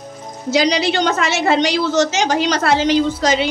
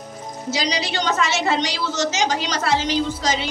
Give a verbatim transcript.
Generally जो मसाले घर में यूज़ होते हैं वही मसाले में यूज़ कर रही हूँ।